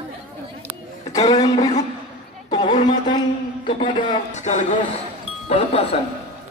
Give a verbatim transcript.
Acara yang berikut penghormatan kepada sekaligus pelepasan